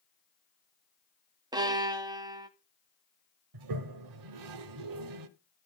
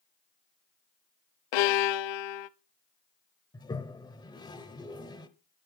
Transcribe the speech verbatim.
(no speech)